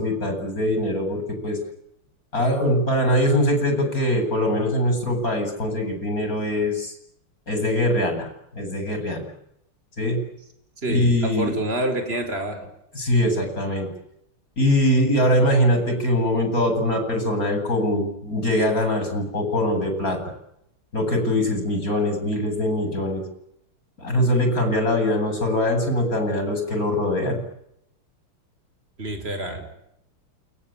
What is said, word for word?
habitantes de dinero porque pues ah, para nadie es un secreto que por lo menos en nuestro país conseguir dinero es, es de guerreala, es de guerreala, ¿sí? Sí, Y afortunado el que tiene trabajo. sí, exactamente. Y, y ahora imagínate que de un momento a otro una persona del común llegue a ganarse un poco ¿no? de plata, lo que tú dices, millones, miles de millones. Claro, eso le cambia la vida no solo a él, sino también a los que lo rodean. Literal.